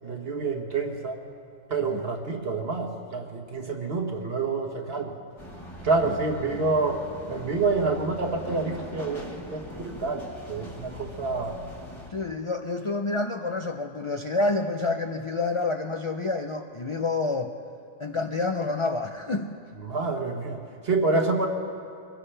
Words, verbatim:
de lluvia intensa, pero un ratito además, o sea, quince minutos, luego se calma. Claro, sí, en Vigo, en Vigo y en alguna otra parte de la isla es brutal, es una cosa... Sí, yo, yo estuve mirando por eso, por curiosidad, yo pensaba que mi ciudad era la que más llovía y no, y Vigo en cantidad nos ganaba. Madre mía, sí, por eso... Por...